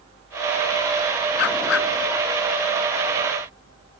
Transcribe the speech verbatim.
(no speech)